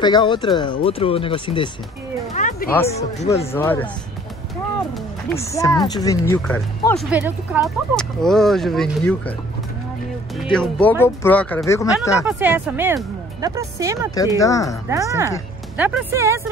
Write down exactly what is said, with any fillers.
Pegar outra, outro negocinho desse. Nossa, duas horas. Cara, obrigado. Nossa, é muito juvenil, cara. Ô, juvenil do cara, tua boca. Ô, juvenil, cara. Ai, meu Deus. Derrubou o GoPro, cara. Vê como é que tá. Mas não dá pra ser essa mesmo? Dá pra ser, Matheus. Até dá. Dá. Dá pra ser essa.